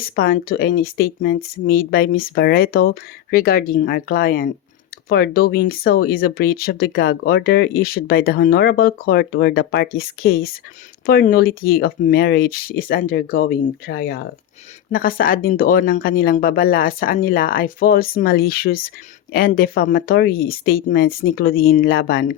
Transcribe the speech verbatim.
respond to any statements made by Miz Barreto regarding our client, for doing so is a breach of the gag order issued by the Honorable Court where the party's case for nullity of marriage is undergoing trial. Nakasaad din doon ng kanilang babala sa nila ay false, malicious, and defamatory statements ni Claudine laban